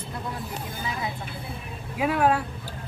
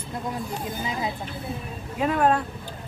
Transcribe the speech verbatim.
नको म्हणते तिला नाही खायचा. घे ना बाळा.